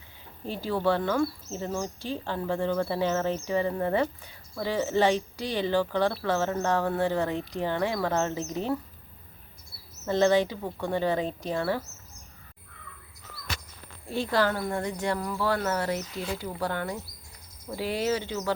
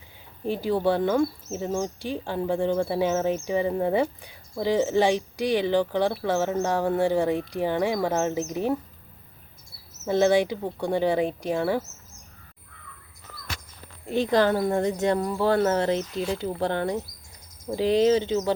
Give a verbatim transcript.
ഈ ട്യൂബറിനും ഇരുന്നൂറ്റി അൻപത് രൂപ തന്നെയാണ് റേറ്റ് വരുന്നത്. ഒരു ലൈറ്റ് യെല്ലോ കളർ ഫ്ലവർ ഉണ്ടാവുന്ന ഒരു വെറൈറ്റിയാണ് എമറാൾഡ് ഗ്രീൻ. നല്ലതായിട്ട് പൂക്കുന്നൊരു വെറൈറ്റിയാണ്. ഈ കാണുന്നത് ജംബോ എന്ന വെറൈറ്റിയുടെ ട്യൂബറാണ്. ഒരേ ഒരു ട്യൂബർ